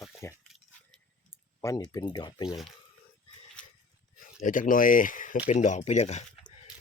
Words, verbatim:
ผักแขกวันนี้เป็นดอกเป็นยังเดี๋ยวจักหน่อยเป็นดอกเป็นยังกะ